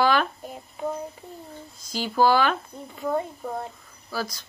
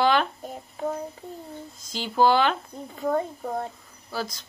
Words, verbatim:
for apple. C for C for God. H